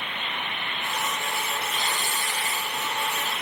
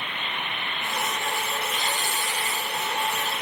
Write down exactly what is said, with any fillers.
(no speech)